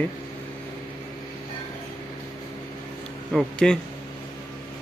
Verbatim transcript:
okay